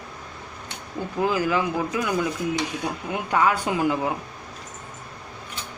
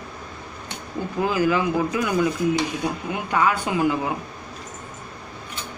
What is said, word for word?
உப்பு இதெல்லாம் போட்டு நம்மளுக்கு கிண்டி வச்சுக்கோம். தாளிசம் பண்ண போகிறோம்.